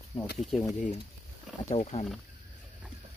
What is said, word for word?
ngồi thị trường thì à châu khăn